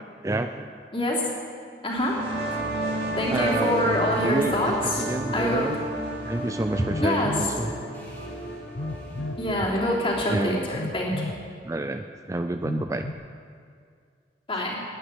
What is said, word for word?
Ya. Yes. Uh-huh. Thank you Uh, for all your Ini thoughts. again, I hope. well, thank you so much for sharing it Yes. also. Yeah, we'll catch up And later. Thank you. alright, have a good one. Bye-bye. Bye.